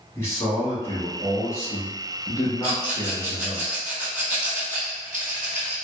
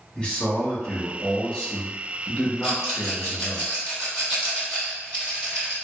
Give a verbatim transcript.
He saw that they were all asleep and did not dare to get up.